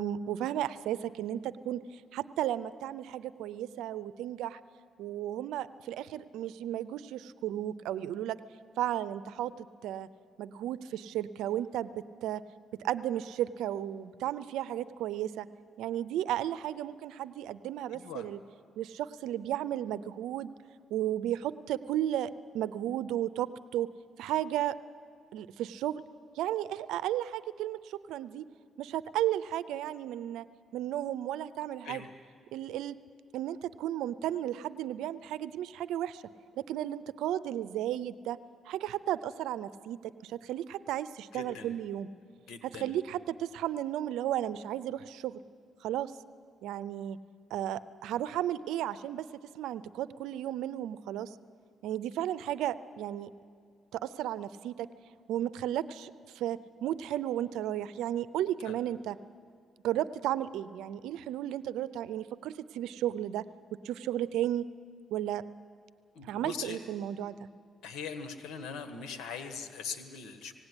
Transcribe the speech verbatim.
وفاهمة إحساسك إن أنت تكون حتى لمّا بتعمل حاجة كويسة وتنجح وهُم في الآخر مش ما يجوش يشكروك أو يقولوا لك فعلًا أنت حاطط مجهود في الشركة وأنت بت بتقدّم الشركة وبتعمل فيها حاجات كويسة، يعني دي أقل حاجة ممكن حد يقدّمها بس أيوه. لل للشخص اللي بيعمل مجهود وبيحُط كل مجهوده وطاقته في حاجة ال في الشغل، يعني أ أقل حاجة كلمة شكرًا دي مش هتقلل حاجة يعني من منّهم ولا هتعمل حاجة، أيوه. ال ال إن أنت تكون ممتن لحد إنه بيعمل حاجة دي مش حاجة وحشة، لكن الانتقاد الزايد ده حاجة حتى هتأثّر على نفسيتك، مش هتخلّيك حتى عايز تشتغل كل جدًا، يوم، هتخلّيك جدًا. حتى بتصحى من النوم اللي هو أنا مش عايز أروح الشغل، خلاص يعني آآ هاروح أعمل إيه عشان بس تسمع انتقاد كل يوم منهم وخلاص؟ يعني دي فعلًا حاجة يعني تأثّر على نفسيتك وما تخلّيكش في mood حلو وأنت رايح، يعني قُل لي كمان فاهمِك. أنت جرّبت تعمل إيه؟ يعني إيه الحلول اللي أنت جرّبت تع يعني فكّرت تسيب الشغل ده وتشوف شغل تاني والّا عملت إيه بُصّي، في الموضوع ده؟ هي المشكلة إن أنا مش عايز أسيب الش